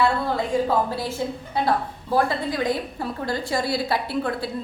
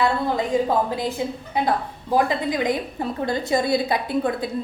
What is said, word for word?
എന്നുള്ള ഈ ഒരു കോമ്പിനേഷൻ കണ്ടോ, ബോട്ടത്തിൻ്റെ ഇവിടെയും നമുക്കിവിടെ ഒരു ചെറിയൊരു കട്ടിങ് കൊടുത്തിട്ടുണ്ട്.